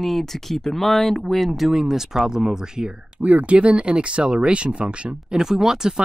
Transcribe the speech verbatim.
need to keep in mind when doing this problem over here. We are given an acceleration function, and if we want to find